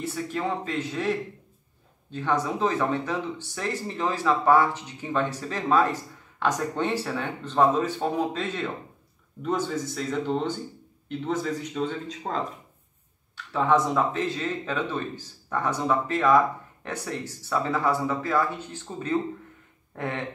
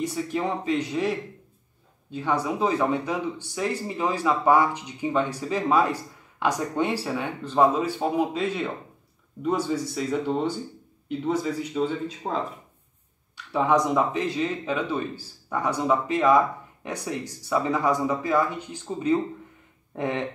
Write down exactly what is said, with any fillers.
Isso aqui é uma P G de razão dois, aumentando seis milhões na parte de quem vai receber mais. A sequência, né, os valores formam uma P G. Ó. duas vezes seis é doze e duas vezes doze é vinte e quatro. Então a razão da P G era dois. A razão da P A é seis. Sabendo a razão da P A, a gente descobriu é,